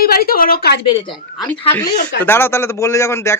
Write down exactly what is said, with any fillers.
এই বাড়িতে ওরও কাজ বেড়ে যায়, আমি থাকলেই ওর কাজ। দাঁড়াও তাহলে, তো বললে যখন দেখা